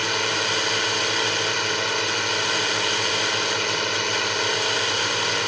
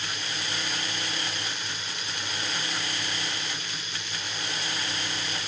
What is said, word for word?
(no speech)